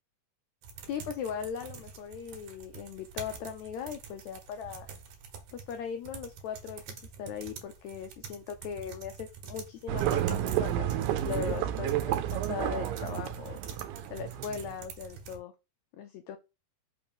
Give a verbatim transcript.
Sí, pues igual a lo mejor y invito a otra amiga y pues ya para, pues para irnos los cuatro hay que estar ahí porque sí siento que me hace muchísima falta del trabajo, de la escuela, o sea, de todo. Necesito